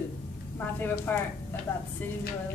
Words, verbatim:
My favorite part about the city of New Orleans